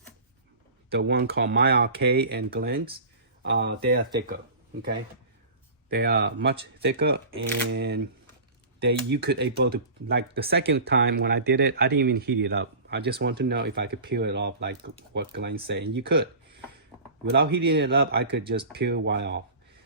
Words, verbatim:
the one called My Arcade and Glens, uh, they are thicker, okay? They are much thicker, and they you could able to, like the second time when I did it, I didn't even heat it up. I just want to know if I could peel it off like what Glenn said, and you could. Without heating it up, I could just peel wire off.